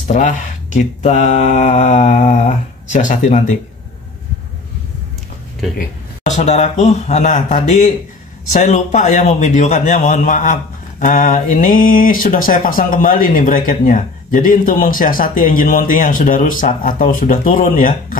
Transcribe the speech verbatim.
setelah kita siasati nanti. Oke. Okay. Saudaraku, nah tadi saya lupa ya memvideokannya, mohon maaf. Uh, ini sudah saya pasang kembali nih bracketnya. Jadi untuk mensiasati engine mounting yang sudah rusak atau sudah turun ya,